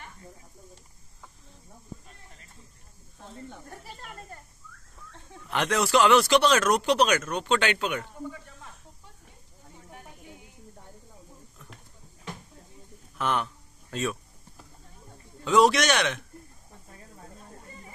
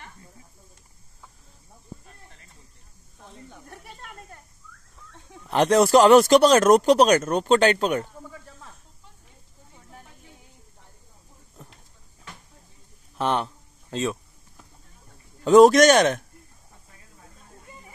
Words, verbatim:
आते उसको, अबे उसको पकड़, रोप को पकड़, रोप को टाइट पकड़। हाँ अयो, अबे वो किधर जा रहा है?